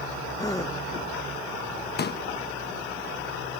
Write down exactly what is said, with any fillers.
(no speech)